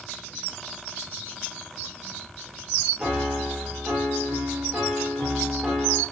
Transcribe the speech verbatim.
(no speech)